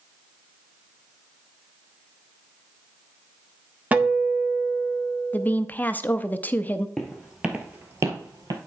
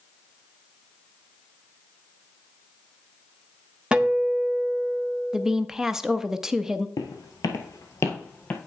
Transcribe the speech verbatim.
The beam passed over the two hidden